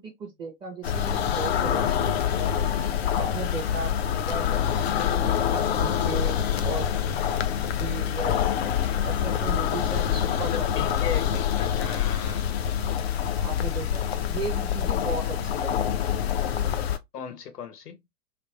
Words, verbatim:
भी कुछ देखता हूँ जैसे मैंने बहुत जगह आपने देखा होगा कि और मूवी या ऐसे ऐसे मूवीज हैं जिसमें फॉलो करते हैं आपने देखा ये भी चीज़ें बहुत अच्छी लगती हैं। कौन सी कौन सी?